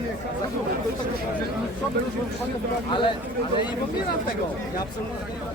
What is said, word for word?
Ale, ale nie popieram tego. Ja absolutnie